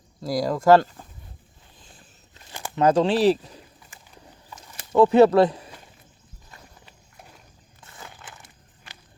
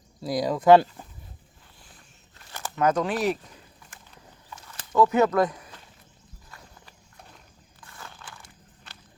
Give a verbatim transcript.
นี่ทุกท่านมาตรงนี้อีกโอ้เพียบเลย